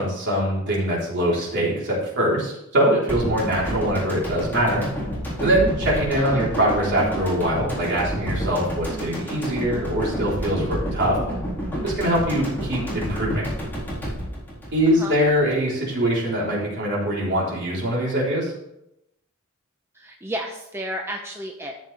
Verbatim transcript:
on something that's low stakes at first, so it feels more natural whenever it does matter. And then checking in on your progress after a while, like asking yourself what's getting easier or still feels tough, is going to help you keep improving. Is Uh-huh. there a situation that might be coming up where you want to use one of these ideas? Yes, they're actually it.